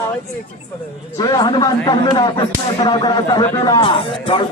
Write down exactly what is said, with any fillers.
जय हनुमान सराव करा